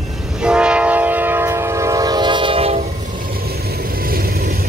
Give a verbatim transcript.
(no speech)